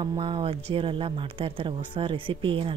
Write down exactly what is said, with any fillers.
ಅಮ್ಮ ಅಜ್ಜಿಯವರೆಲ್ಲ ಮಾಡ್ತಾ ಇರ್ತಾರೆ. ಹೊಸ ರೆಸಿಪಿ ಏನಲ್ಲ,